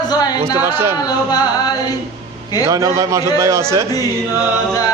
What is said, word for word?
বুঝতে পারছেন? জয়নাল ভাই, মাসুদ ভাইও আছে।